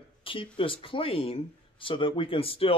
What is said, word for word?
keep this clean so that we can still